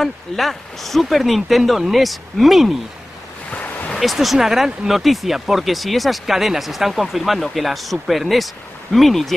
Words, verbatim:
la Super Nintendo N E S Mini. Esto es una gran noticia, porque si esas cadenas están confirmando que la Super N E S Mini